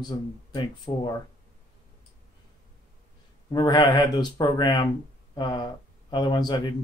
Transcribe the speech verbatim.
and Bank four. Remember how I had those program uh, other ones I didn't